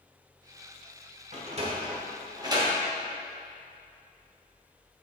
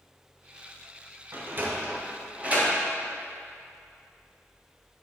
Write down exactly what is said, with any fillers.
(no speech)